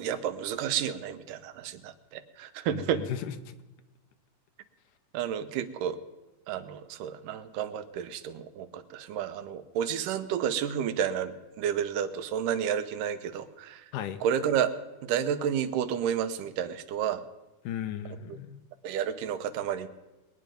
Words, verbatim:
やっぱ難しいよねみたいな話になってあの結構あのそうだな頑張ってる人も多かったし、まああのおじさんとか主婦みたいなレベルだとそんなにやる気ないけど、はい。これから大学に行こうと思いますみたいな人はうん。やる気の塊